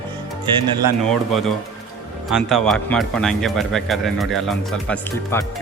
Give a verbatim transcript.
ಏನೆಲ್ಲ ನೋಡ್ಬೋದು ಅಂತ ವಾಕ್ ಮಾಡ್ಕೊಂಡು ಹಂಗೆ ಬರಬೇಕಾದ್ರೆ ನೋಡಿ ಅಲ್ಲೊಂದು ಸ್ವಲ್ಪ ಸ್ಲಿಪ್ ಆಗ್ತಿದೆ.